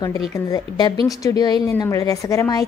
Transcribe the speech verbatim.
കൊണ്ടിരിക്കുന്നത്. ഡബ്ബിംഗ് സ്റ്റുഡിയോയിൽ നിന്നുമുള്ള രസകരമായ